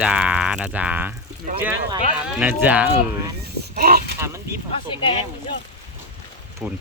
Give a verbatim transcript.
จ๋านะจ๋านะจ๋าเออถามมันดิบผสมแห้งฝุ่น